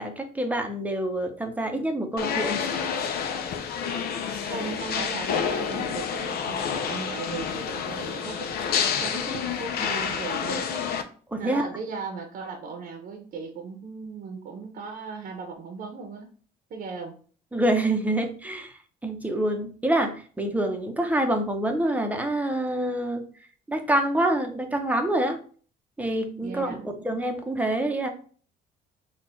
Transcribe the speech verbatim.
À, các cái bạn đều tham gia ít nhất một câu lạc bộ. Ủa Đó thế là à? lý do mà câu lạc bộ nào của chị cũng cũng có hai ba vòng phỏng vấn luôn á. Thấy ghê hông? Ghê thế, em chịu luôn. Ý là bình thường những có hai vòng phỏng vấn thôi là đã đã căng quá, đã căng lắm rồi á. Thì câu Ghê lạc lắm. bộ trường em cũng thế, ý là